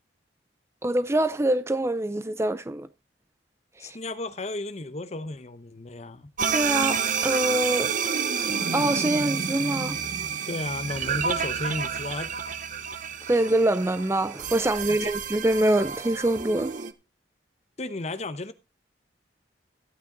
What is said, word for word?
我都不知道她的中文名字叫什么。新加坡还有一个女歌手很有名的呀。对啊，呃，哦，孙燕姿吗？对啊，冷门歌手孙燕姿啊。孙燕姿冷门吗？我想不对，绝对没有听说过。对你来讲，真的